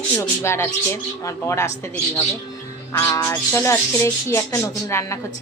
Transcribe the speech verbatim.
রবিবার আজকে, আমার বর আসতে দেরি হবে। আর চলো আজকে কি একটা নতুন রান্না করছি